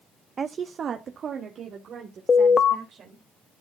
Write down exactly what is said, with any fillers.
As he saw it, the coroner gave a grunt of satisfaction.